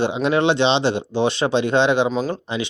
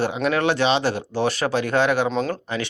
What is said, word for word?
അങ്ങനെയുള്ള ജാതകർ ദോഷ പരിഹാര കർമ്മങ്ങൾ അനുഷ്ഠിക്കും.